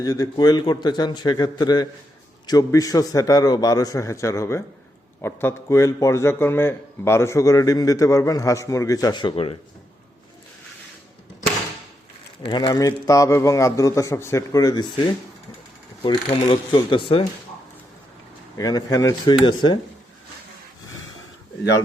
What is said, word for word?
যদি কোয়েল করতে চান সেক্ষেত্রে চব্বিশশো সেটার ও বারোশো হ্যাচার হবে, অর্থাৎ কোয়েল পর্যায়ক্রমে বারোশো করে ডিম দিতে পারবেন, হাঁস মুরগি চারশো করে। এখানে আমি তাপ এবং আর্দ্রতা সব সেট করে দিচ্ছি, পরীক্ষামূলক চলতেছে। এখানে ফ্যানের সুইচ আছে।